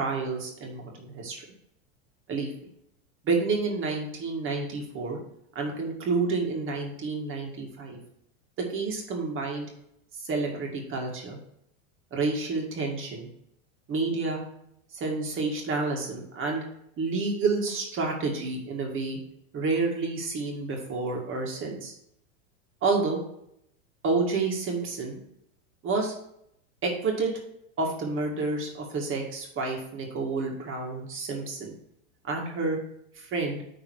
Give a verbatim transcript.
trials in modern history. Believe me, beginning in nineteen ninety-four and concluding in nineteen ninety-five, the case combined celebrity culture, racial tension, media sensationalism, and legal strategy in a way rarely seen before or since. Although O J. Simpson was acquitted of the murders of his ex wife Nicole Brown Simpson and her friend